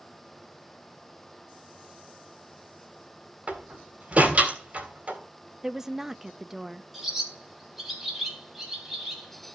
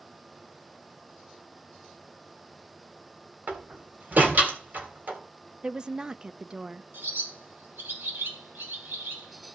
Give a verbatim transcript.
There was a knock at the door.